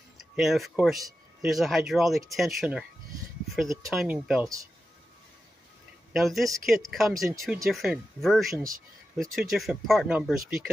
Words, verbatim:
And of course, there's a hydraulic tensioner for the timing belt. Now this kit comes in two different versions with two different part numbers because